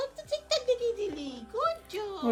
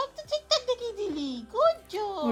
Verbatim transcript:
Good job.